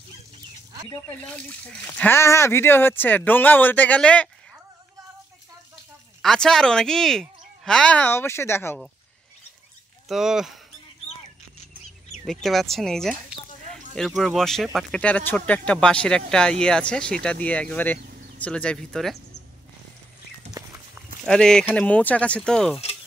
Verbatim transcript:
হ্যাঁ হ্যাঁ ভিডিও হচ্ছে। ডোঙ্গা বলতে গেলে আচ্ছা আরো নাকি? হ্যাঁ হ্যাঁ অবশ্যই দেখাবো। তো দেখতে পাচ্ছেন এই যে এর উপরে বসে পাটকেটে, আর ছোট্ট একটা বাঁশের একটা ইয়ে আছে, সেটা দিয়ে একেবারে চলে যায় ভিতরে। আরে এখানে মৌচাক আছে তো,